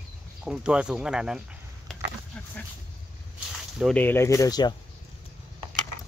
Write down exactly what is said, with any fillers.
คงตัวสูงขนาดนั้นโดเดเลยทีเดียวเชียว